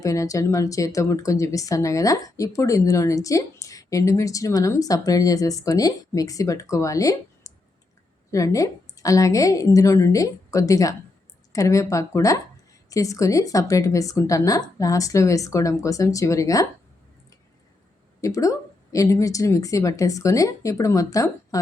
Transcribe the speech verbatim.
అయిపోయినచ్చండి మనం చేతితో ముట్టుకొని చూపిస్తున్నా కదా. ఇప్పుడు ఇందులో నుంచి ఎండుమిర్చిని మనం సపరేట్ చేసేసుకొని మిక్సీ పట్టుకోవాలి చూడండి. అలాగే ఇందులో నుండి కొద్దిగా కరివేపాకు కూడా తీసుకొని సపరేట్ వేసుకుంటున్నా, లాస్ట్లో వేసుకోవడం కోసం చివరిగా. ఇప్పుడు ఎండుమిర్చిని మిక్సీ పట్టేసుకొని ఇప్పుడు మొత్తం